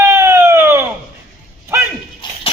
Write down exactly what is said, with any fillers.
(no speech)